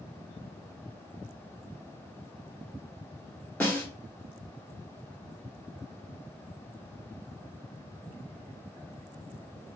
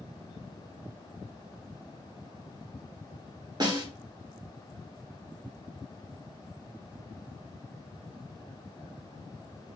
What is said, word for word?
(no speech)